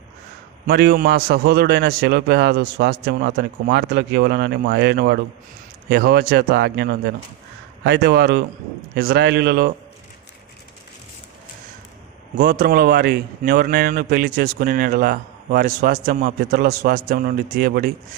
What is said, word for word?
మరియు మా సహోదరుడైన సెలోపెహాదు స్వాస్థ్యమును అతని కుమార్తెలకు ఇవ్వాలనని మా ఏలినవాడు యెహోవా చేత ఆజ్ఞ నొందెను. అయితే వారు ఇజ్రాయేలీయులలో గోత్రముల వారి ఎవరినైనా పెళ్లి చేసుకునే యెడల వారి స్వాస్థ్యం మా పితరుల స్వాస్థ్యం నుండి తీయబడి